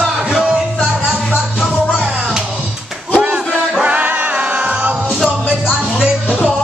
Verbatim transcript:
Inside, outside, come around. Who's that? Brown. So make I say,